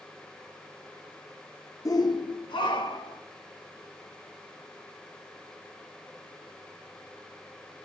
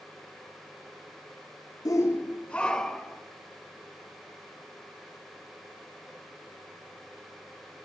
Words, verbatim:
(no speech)